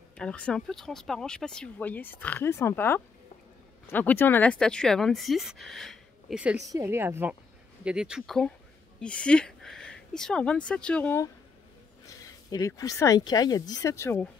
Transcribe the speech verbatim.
Alors c'est un peu transparent, je sais pas si vous voyez, c'est très sympa. À côté on a la statue à vingt-six et celle-ci elle est à vingt. Il y a des toucans ici, ils sont à vingt-sept euros. Et les coussins écailles à dix-sept euros.